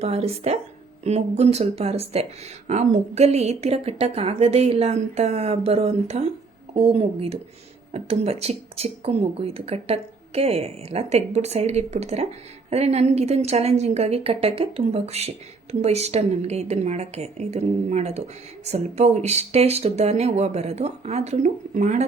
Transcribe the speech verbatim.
ಆರಿಸ್ದೆ, ಮೊಗ್ಗನ್ನು ಸ್ವಲ್ಪ ಆರಿಸ್ದೆ. ಆ ಮೊಗ್ಗಲ್ಲಿ ಈ ಥರ ಕಟ್ಟೋಕ್ಕಾಗೋದೇ ಇಲ್ಲ ಅಂತ ಬರೋ ಅಂಥ ಹೂ ಮೊಗ್ಗಿದು. ಅದು ತುಂಬ ಚಿಕ್ಕ ಚಿಕ್ಕ ಮೊಗ್ಗು ಇದು. ಕಟ್ಟೋಕ್ಕೆ ಎಲ್ಲ ತೆಗ್ಬಿಟ್ಟು ಸೈಡ್ಗೆ ಇಟ್ಬಿಡ್ತಾರೆ. ಆದರೆ ನನಗೆ ಇದನ್ನು ಚಾಲೆಂಜಿಂಗಾಗಿ ಕಟ್ಟೋಕ್ಕೆ ತುಂಬ ಖುಷಿ, ತುಂಬ ಇಷ್ಟ ನನಗೆ ಇದನ್ನು ಮಾಡೋಕ್ಕೆ. ಇದನ್ನು ಮಾಡೋದು ಸ್ವಲ್ಪ ಇಷ್ಟೇ ಇಷ್ಟು ಉದ್ದಾನೇ ಹೂವು ಬರೋದು, ಆದ್ರೂ ಮಾಡೋಕ್ಕೆ